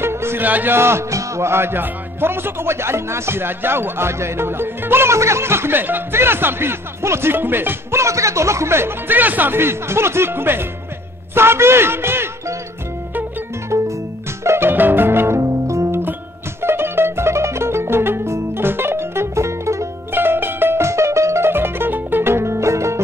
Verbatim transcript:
Siraja wa aja Kono muso ko waja ali na siraja wa aja enula Bono masaka kume Tigina sambi Bono ti kume Bono masaka dolo kume Tigina sambi Bono ti kume Sambi